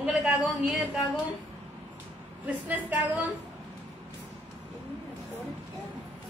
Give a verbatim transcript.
உங்களுக்காகவும் நியூ இயர்க்காகவும் கிறிஸ்துமஸ்க்காகவும்